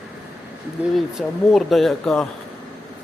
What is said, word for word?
Дивіться, морда яка.